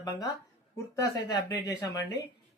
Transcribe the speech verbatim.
కుర్తాస్ అయితే అప్డేట్ చేసామండి.